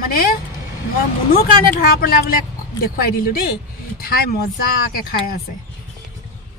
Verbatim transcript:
মানে মই মনুৰ কাৰণে ধৰা পেলা বলে দেখুৱাই দিলো দেই ঠাই মজাকে খাই আছে